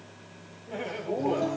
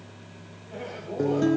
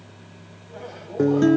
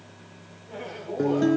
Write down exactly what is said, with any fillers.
(no speech)